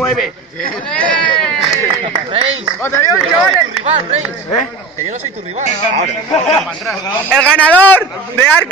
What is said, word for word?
nueve. Reis, ¿Eh? Que yo no soy tu rival. Ahora. El ganador de Arca.